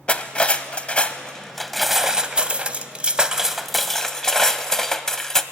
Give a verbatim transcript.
(no speech)